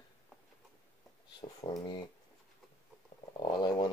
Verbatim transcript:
So for me, all I want